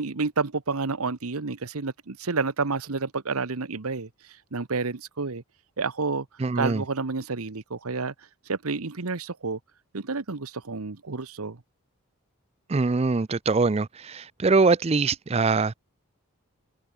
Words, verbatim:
May tampo pa nga ng onti yun, eh, kasi nat sila natamasa nilang pag-aralin ng iba, eh, ng parents ko, eh. Eh, ako Mm. cargo ko naman yung sarili ko kaya siyempre yung pinursue ko yung talagang gusto kong kurso. Mm, totoo 'no. Pero at least, ah